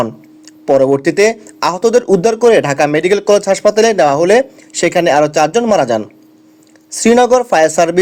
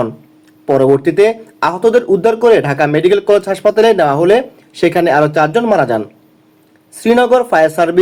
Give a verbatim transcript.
পরবর্তীতে আহতদের উদ্ধার করে ঢাকা মেডিকেল কলেজ হাসপাতালে নেওয়া হলে সেখানে আরও চারজন মারা যান। Srinagar fire service